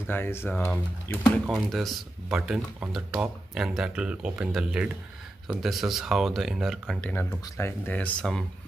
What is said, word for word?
Guys, um, you click on this button on the top and that will open the lid. So this is how the inner container looks like. There is some